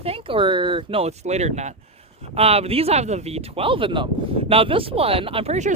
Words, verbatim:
think, or no, it's later than that. Uh, these have the V twelve in them. Now this one, I'm pretty sure